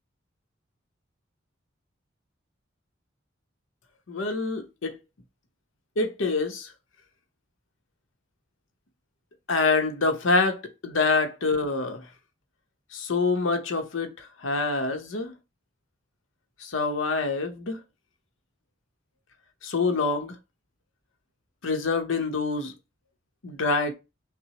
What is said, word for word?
Well, it it is, and the fact that uh, so much of it has survived so long, preserved in those dry